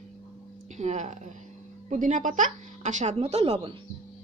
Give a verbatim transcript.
পুদিনা পাতা আর স্বাদ মতো লবণ।